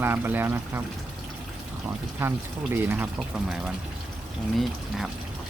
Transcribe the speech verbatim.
ลาไปแล้วนะครับขอทุกท่านโชคดีนะครับพบกันใหม่วันพรุ่งนี้นะครับ